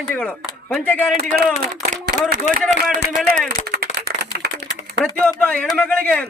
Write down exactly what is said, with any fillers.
ಪಂಚ ಗ್ಯಾರಂಟಿಗಳು ಅವರು ಘೋಷಣೆ ಮಾಡಿದ ಮೇಲೆ ಪ್ರತಿಯೊಬ್ಬ ಹೆಣ್ಮಗಳಿಗೆ